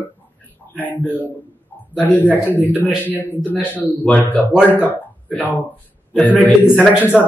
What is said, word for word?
and uh, that will be actually the international international World Cup. World Cup. You know, definitely the selections are